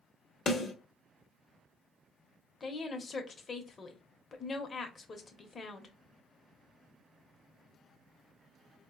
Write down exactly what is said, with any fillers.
Diana searched faithfully, but no axe was to be found.